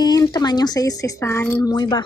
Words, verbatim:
En tamaño seis están muy bajos.